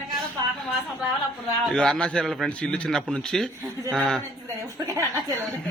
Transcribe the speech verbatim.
అన్న చెల్లెల ఫ్రెండ్స్ ఇల్లు చిన్నప్పటి నుంచి